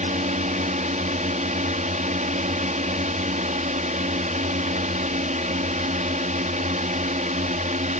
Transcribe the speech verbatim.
(no speech)